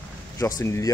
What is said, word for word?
Genre c'est une